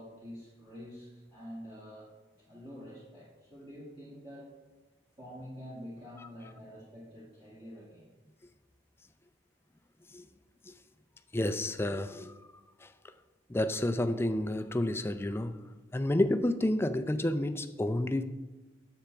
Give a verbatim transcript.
of this risk and uh, a low respect. So, do you think that farming can become like a respected career again? Yes, uh, that's uh, something uh, truly said, you know. And many people think agriculture means only